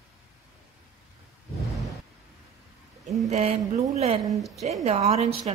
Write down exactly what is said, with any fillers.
இந்த ப்ளூவில் இருந்துட்டு இந்த ஆரஞ்சில்